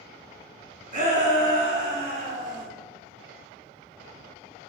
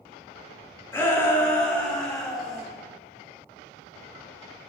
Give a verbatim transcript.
(no speech)